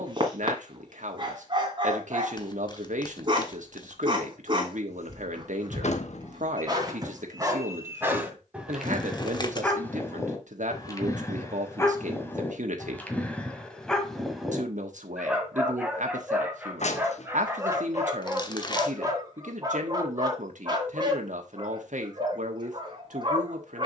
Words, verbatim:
Naturally, cowards. Education and observation teach us to discriminate between real and apparent danger. Pride teaches the concealment of fear. And habit renders us indifferent to that from which we have often escaped with impunity. Soon melts away, leaving an apathetic feeling. After the theme returns and is repeated, we get a genuine love motif, tender enough in all faith wherewith to woo a prince.